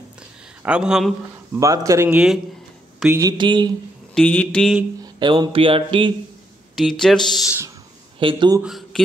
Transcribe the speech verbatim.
अब हम बात करेंगे पीजीटी, टीजीटी एवं पीआरटी टीचर्स हेतु